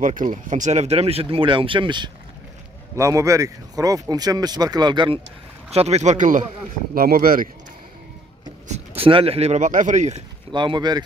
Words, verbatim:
تبارك الله. خمسة آلاف درهم اللي شد مولاها ومشمش، اللهم بارك. خروف ومشمش تبارك الله. القرن شاطبي تبارك الله، اللهم بارك. سنان الحليب راه باقي فريخ، اللهم بارك.